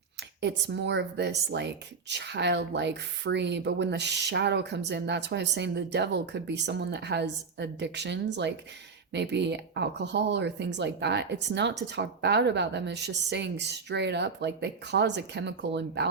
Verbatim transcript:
it's more of this like childlike free, but when the shadow comes in, that's why I was saying the devil could be someone that has addictions, like maybe alcohol or things like that. It's not to talk bad about them, it's just saying straight up, like they cause a chemical imbalance